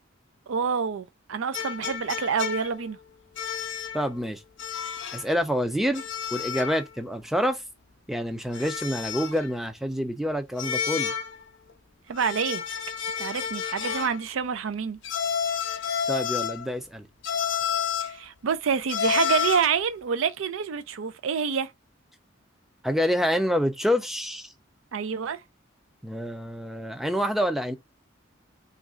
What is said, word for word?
واو، انا اصلا بحب الاكل قوي، يلا بينا. طب ماشي. اسئله فوازير، والاجابات تبقى بشرف. يعني مش هنغش من على جوجل، من على شات جي بي تي، ولا الكلام ده كله. عيب عليك، انت عارفني الحاجه دي ما عنديش فيها مرحميني. طيب يلا ابدا اسالي. بص يا سيدي، حاجه ليها عين ولكن مش بتشوف، ايه هي؟ حاجه ليها عين ما بتشوفش. ايوه. آه... عين واحده ولا عين؟